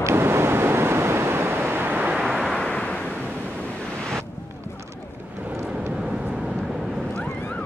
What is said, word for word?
(no speech)